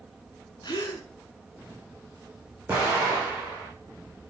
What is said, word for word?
(no speech)